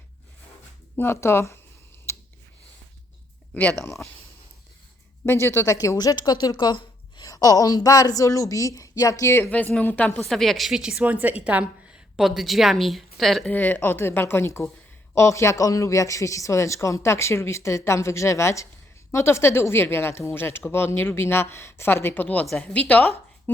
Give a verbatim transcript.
no to wiadomo. Będzie to takie łóżeczko tylko. O, on bardzo lubi, jak je wezmę mu tam, postawię, jak świeci słońce i tam pod drzwiami ter, yy, od balkoniku. Och, jak on lubi, jak świeci słoneczko. On tak się lubi wtedy tam wygrzewać. No to wtedy uwielbia na tym łóżeczku, bo on nie lubi na twardej podłodze. Wito?